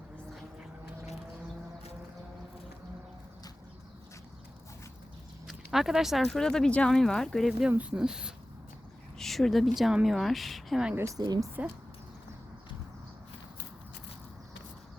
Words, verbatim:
Arkadaşlar şurada da bir cami var. Görebiliyor musunuz? Şurada bir cami var. Hemen göstereyim size.